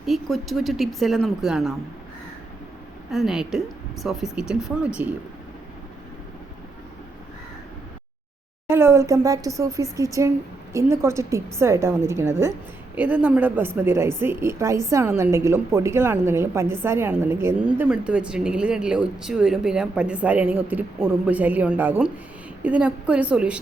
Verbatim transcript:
ഈ കൊച്ചു കൊച്ചു ടിപ്സ് എല്ലാം നമുക്ക് കാണാം. അതിനായിട്ട് സോഫീസ് കിച്ചൺ ഫോളോ ചെയ്യൂ. Hello, welcome back to Sophie's kitchen. ഇന്ന് കുറച്ച് ടിപ്സായിട്ടാണ് വന്നിരിക്കുന്നത്. ഇത് നമ്മുടെ ബസ്മതി റൈസ് ഈ റൈസ് ആണെന്നുണ്ടെങ്കിലും പൊടികളാണെന്നുണ്ടെങ്കിലും പഞ്ചസാരയാണെന്നുണ്ടെങ്കിലും എന്തും എടുത്ത് വെച്ചിട്ടുണ്ടെങ്കിൽ കണ്ടില്ലേ ഒച്ചു വരും. പിന്നെ പഞ്ചസാരയാണെങ്കിൽ ഒത്തിരി ഉറുമ്പ് ശല്യം ഉണ്ടാകും. ഇതിനൊക്കെ ഒരു സൊല്യൂഷൻ